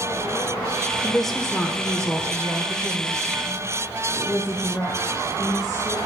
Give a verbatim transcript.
This was not the result of your opportunities. It was a direct